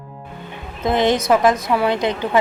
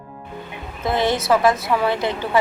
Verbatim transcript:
তো এই সকাল সময়টা একটু